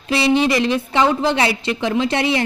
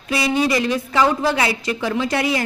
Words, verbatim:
trainee, railway scout व गाईडचे कर्मचारी